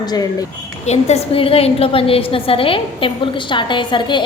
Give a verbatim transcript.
చేయండి. ఎంత స్పీడ్గా ఇంట్లో పని చేసినా సరే టెంపుల్కి స్టార్ట్ అయ్యేసరికి